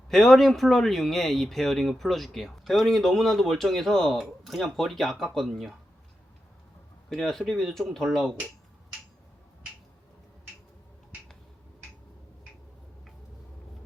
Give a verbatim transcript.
베어링 풀러를 이용해 이 베어링을 풀어줄게요. 베어링이 너무나도 멀쩡해서 그냥 버리기 아깝거든요. 그래야 수리비도 조금 덜 나오고.